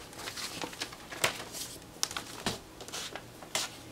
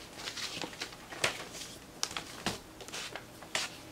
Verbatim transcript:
(no speech)